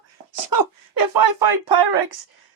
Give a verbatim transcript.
So if I fight Pyrex